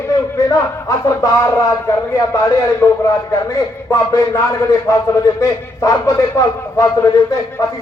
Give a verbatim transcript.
ਉੱਤੇ ਨਾ ਆ ਸਰਦਾਰ ਰਾਜ ਕਰਨਗੇ, ਆ ਦਾੜੇ ਵਾਲੇ ਲੋਕ ਰਾਜ ਕਰਨਗੇ। ਬਾਬੇ ਨਾਨਕ ਦੇ ਫਲਸਫੇ ਦੇ ਉੱਤੇ, ਸਰਬ ਦੇ ਫਲਸਫੇ ਦੇ ਉੱਤੇ ਅਸੀਂ